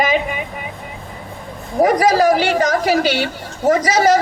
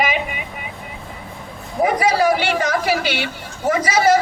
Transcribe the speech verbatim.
Woods are lovely, dark and deep. Woods are lovely.